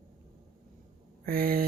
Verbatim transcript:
Red.